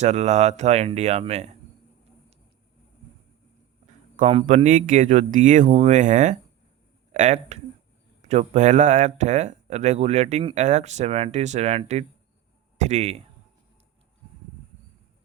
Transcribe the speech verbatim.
चल रहा था इंडिया में। कंपनी के जो दिए हुए हैं एक्ट, जो पहला एक्ट है regulating act seventeen seventy three,